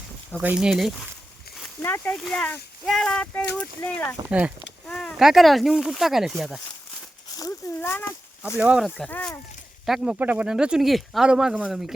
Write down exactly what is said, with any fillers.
काही नेले काय करायला निवडून कुठं टाकायला ती आता आपल्या वावरात का टाक मग पटापट रचून घे आलो माग माग मी